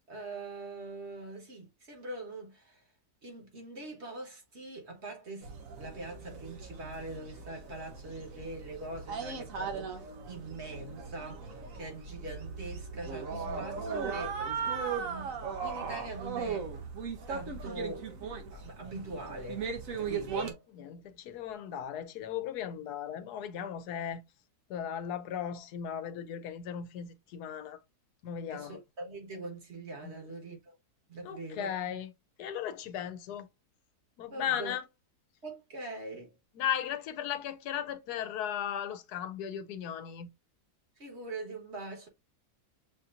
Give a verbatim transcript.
Eh, sì, sembrano in, in dei posti, a parte s- la piazza principale dove sta il Palazzo del Re, le cose, I sai, think che it's è hot proprio enough. immensa, che è gigantesca, c'è uno spazio che in Italia non è Oh, well, you stopped him from getting two tanto points. abituale. You made it so he only gets one. E niente, ci devo andare, ci devo proprio andare. Ma vediamo se la- alla prossima vedo di organizzare un fine settimana. Ma vediamo. Assolutamente consigliata, Torino, Ok, davvero. e allora ci penso. Va Vabbè, bene? ok. Dai, grazie per la chiacchierata e per eh, lo scambio di opinioni. Figurati, un bacio.